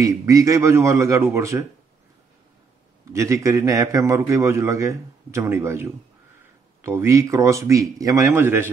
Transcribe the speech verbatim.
બી કઈ બાજુ મારે લગાડવું પડશે જેથી કરીને એફ એમ મારું કઈ બાજુ લાગે જમણી બાજુ તો વી ક્રોસ બી એમાં એમ જ રહેશે